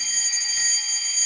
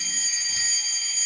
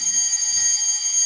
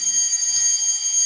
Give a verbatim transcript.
(no speech)